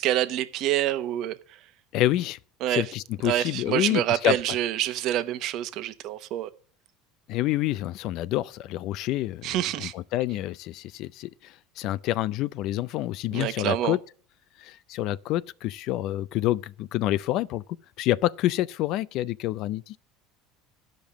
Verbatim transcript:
escalade les pierres ou, heu Eh oui, celles bref, qui sont bref, possibles, moi je me oui, parce rappelle, qu'après je je faisais la même chose quand j'étais enfant, ouais. Eh oui, oui, ça ça on adore ça, les rochers, heu, en Bretagne, heu, c'est c'est c'est c'est c'est un terrain de jeu pour les enfants, aussi bien Ouais, sur la clairement. côte sur la côte que sur, heu, que dans que dans les forêts pour le coup. Parce qu'il y a pas que cette forêt qui a des chaos granitiques.